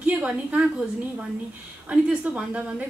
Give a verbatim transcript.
के गर्ने कहाँ खोज्ने भन्ने अनि त्यस्तो भन्दा भन्दै